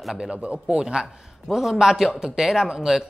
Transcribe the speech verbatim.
đặc biệt là với Oppo chẳng hạn. Với hơn ba triệu thực tế ra mọi người